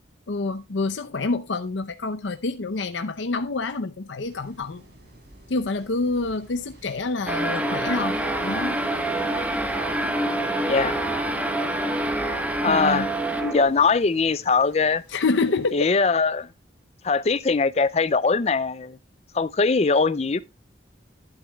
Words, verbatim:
Ừ, vừa sức khỏe một phần mà phải coi thời tiết nữa, ngày nào mà thấy nóng quá là mình cũng phải cẩn thận, chứ hông phải là cứ, ơ, cứ sức trẻ là là khỏe đâu. Ừm. Yeah. À, giờ nói vậy nghe sợ ghê. Chỉ, ơ, thời tiết thì ngày càng thay đổi mà không khí thì ô nhiễm.